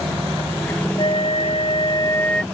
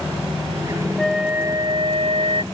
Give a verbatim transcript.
(no speech)